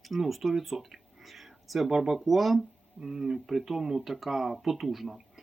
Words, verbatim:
Ну, сто відсотків. Це барбакуа, при тому така потужна.